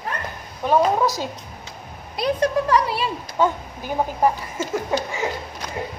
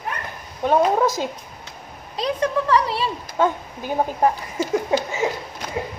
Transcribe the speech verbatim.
Walang oras eh. Eh, sa baba ano yan? Ah, hindi ko nakita.